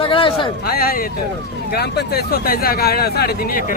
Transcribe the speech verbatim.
हाय हाय येतं ग्रामपंचायत स्वतःच्या जागा साडेतीन एकर